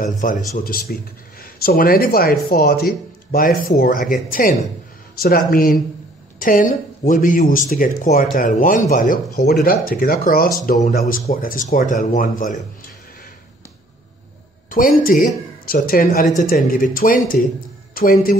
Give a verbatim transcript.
value, so to speak. So when I divide forty by four, I get ten. So that means ten will be used to get quartile one value. How would I do that? Take it across, down, that, was, that is quartile one value. twenty, so ten added to ten give it twenty. twenty